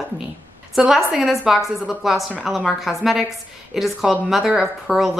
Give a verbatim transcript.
me. So the last thing in this box is a lip gloss from Alamar Cosmetics. It is called Mother of Pearl